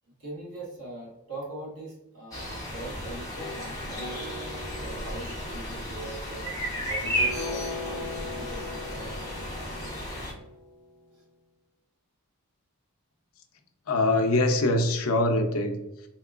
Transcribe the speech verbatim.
Can we just uh, talk about this uh, work culture and sports, like how it changes over the Bollywood or Hollywood era? Uh, yes, yes, sure, Ritik.